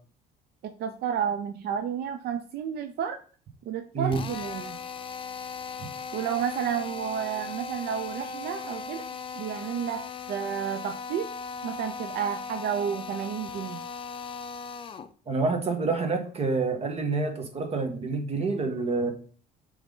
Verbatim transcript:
التذكرة من حوالي مية وخمسين للفرد وللطالب مم. كلنا. ولو مثلا مثلا لو رحلة أو كده بيعمل لك آه، تخفيض، مثلا تبقى حاجة وتمانين جنيه. انا واحد صاحبي راح هناك، آه، قال لي ان هي التذكره كانت ب مية جنيه لل...